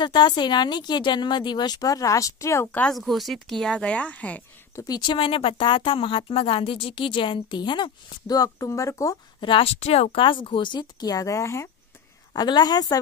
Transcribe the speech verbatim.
स्वतंत्रता सेनानी के जन्म दिवस पर राष्ट्रीय अवकाश घोषित किया गया है? तो पीछे मैंने बताया था महात्मा गांधी जी की जयंती है ना, दो अक्टूबर को राष्ट्रीय अवकाश घोषित किया गया है। अगला है